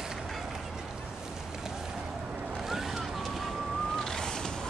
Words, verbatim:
(no speech)